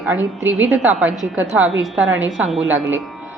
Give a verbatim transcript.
आणि त्रिविध तापांची कथा विस्ताराने सांगू लागले.